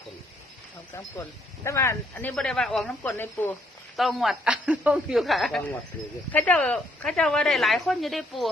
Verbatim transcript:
ออกน้ำกลนแต่ว่าอันนี้บ่ได้ว่าออกน้ำกลนในปูต้องหวัดลงอยู่ค่ะต้องหวัดอยู่ข้าเจ้าข้าเจ้าว่าได้หลายคนอยู่ได้ปู